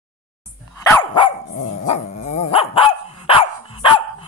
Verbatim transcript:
(no speech)